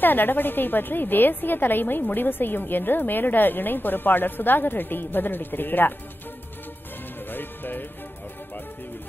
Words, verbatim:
நடவடிக்கை பற்றி தேசிய தலைமை முடிவு செய்யும் என்று மேலிட இணை பொறுப்பாளர் சுதாகர் ரெட்டி பதிலளித்திருக்கிறார்.